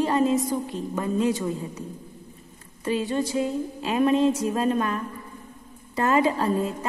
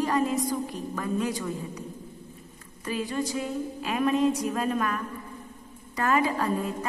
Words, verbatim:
અને સૂકી બંને જોઈ હતી. ત્રીજું છે એમણે જીવનમાં ટાઢ અને